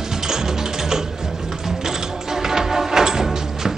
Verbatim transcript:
(no speech)